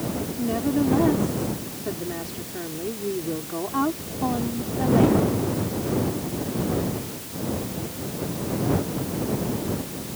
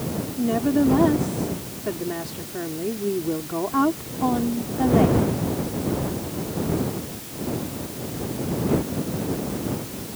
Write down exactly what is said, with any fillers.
"Nevertheless," said the master firmly, "we will go out on a lake."